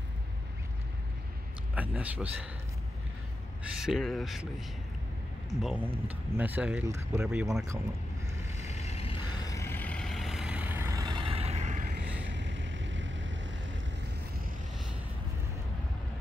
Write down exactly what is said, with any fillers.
And this was seriously bombed, missiled, whatever you want to call it.